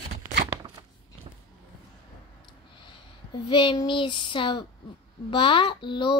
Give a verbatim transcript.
ומסבא לא